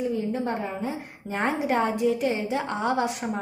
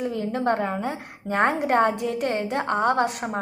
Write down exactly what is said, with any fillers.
വീണ്ടും പറയാണ്, ഞാൻ ഗ്രാജുവേറ്റ് ചെയ്ത് ആ വർഷമാണ്